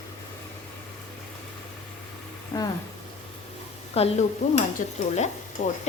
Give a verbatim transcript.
கல்லுப்பு மஞ்சத்தூளை போட்டு